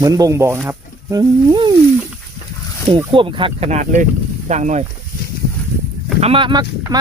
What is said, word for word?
เหมือนบ่งบอกนะครับหูควบคักขนาดเลยจางหน่อยเอามามา